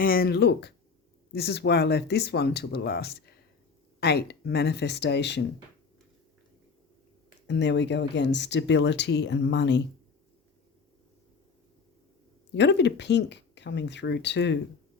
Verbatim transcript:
And look, this is why I left this one till the last. Eight, manifestation. And there we go again, stability and money. You got a bit of pink coming through too.